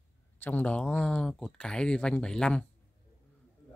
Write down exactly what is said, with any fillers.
Trong đó cột cái thì vanh bảy mươi lăm,